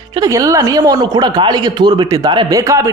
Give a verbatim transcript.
ಜೊತೆಗೆ ಎಲ್ಲ ನಿಯಮವನ್ನು ಕೂಡ ಗಾಳಿಗೆ ತೂರು ಬಿಟ್ಟಿದ್ದಾರೆ. ಬೇಕಾಬಿಟ್ಟಿ